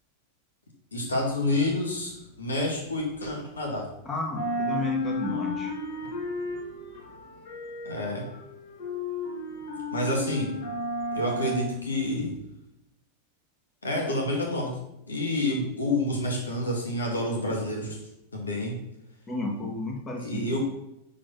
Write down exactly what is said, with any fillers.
Estados Unidos, México e Canadá. Ah, é da América do Norte. É, mas assim, eu acredito que é toda a América do Norte. E o- os mexicanos, assim, adoram os brasileiros também. Sim, é um povo muito E parecido. eu